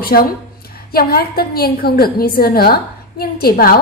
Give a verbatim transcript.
sống. Giọng hát tất nhiên không được như xưa nữa, nhưng chị Bảo